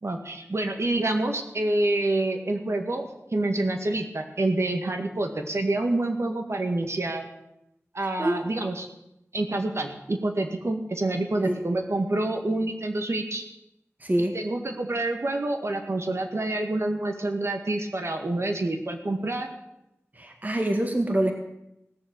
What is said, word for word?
Wow. Bueno, y digamos, eh, el juego que mencionaste ahorita, el de Harry Potter, sería un buen juego para iniciar a, digamos, en caso tal, hipotético, escenario hipotético, me compro un Nintendo Switch y Sí, tengo que comprar el juego o la consola trae algunas muestras gratis para uno decidir cuál comprar. ay, eso es un problema.